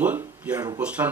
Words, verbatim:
ইয়াৰ উপস্থান